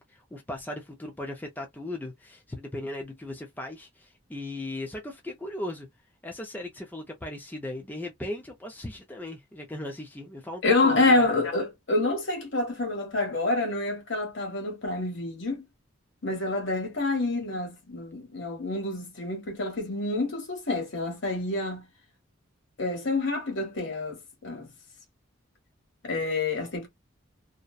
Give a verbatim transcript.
o passado e o futuro pode afetar tudo, dependendo aí do que você faz. E só que eu fiquei curioso. Essa série que você falou que é parecida aí, de repente eu posso assistir também, já que eu não assisti. Me fala um pouco Eu, mais. é, eu, eu eu não sei que plataforma ela tá agora, não é porque ela tava no Prime Video, mas ela deve estar aí nas, no- em algum dos streaming, porque ela fez muito sucesso. Ela saía, é, saiu rápido até as, as, é, as